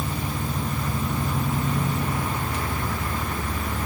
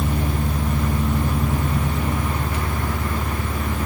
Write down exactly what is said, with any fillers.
(no speech)